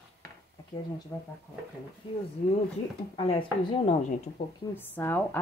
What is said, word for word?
Aqui a gente vai estar colocando fiozinho de... Aliás, fiozinho não, gente. Um pouquinho de sal.